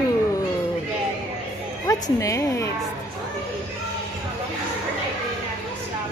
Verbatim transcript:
Ooh. What's next?